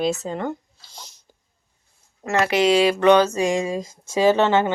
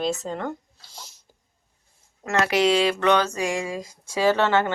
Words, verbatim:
వేసాను. నాకు ఈ బ్లౌజ్ చీరలో నాకు